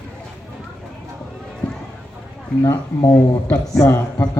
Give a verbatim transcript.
นะโมตัสสะภะ